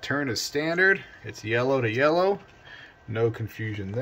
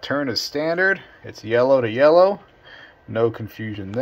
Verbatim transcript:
Turn is standard. It's yellow to yellow. No confusion there.